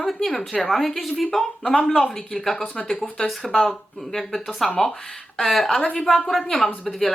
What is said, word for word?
Nawet nie wiem, czy ja mam jakieś Vibo. No mam Lovely kilka kosmetyków, to jest chyba jakby to samo. Ale Vibo akurat nie mam zbyt wiele